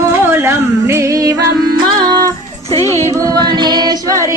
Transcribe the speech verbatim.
మూలం నీవమ్మ శ్రీ భువనేశ్వరి